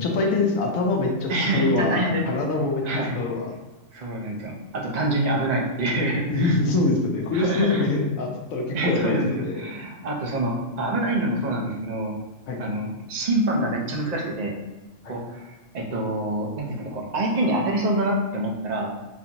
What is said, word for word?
ちょっとだけです。頭めっちゃ使うわ。体もめっちゃ使うわ。そうなんですよ。あと単純に危ないっていう。そうですよね。フルスイングで当たったら結構危ないですよね。あとその危ないのもそうなんですけど、はい、あの審判がめっちゃ難しくて、こうえっとなんていうかこう相手に当たりそうだなって思ったら。